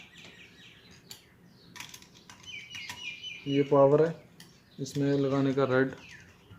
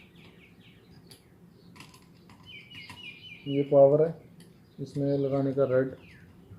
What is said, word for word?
ये पावर है, इसमें लगाने का रेड